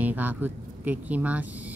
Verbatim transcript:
雨が降ってきました。